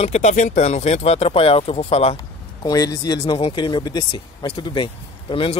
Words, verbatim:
Porque tá ventando, o vento vai atrapalhar o que eu vou falar com eles e eles não vão querer me obedecer. Mas tudo bem, pelo menos